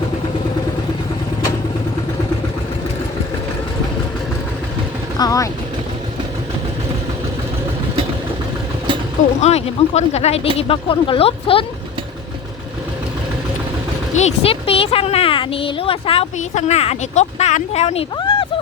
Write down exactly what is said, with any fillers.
อ้อยปลูกอ้อยเนี่ยบางคนก็ได้ดีบางคนก็ลบทุนอีกสิบปีข้างหน้านี่หรือว่าเช้าปีข้างหน้านี่กกตาลแถวนี่